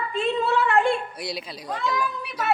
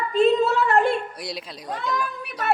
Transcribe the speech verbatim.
तीन मुलं झाली.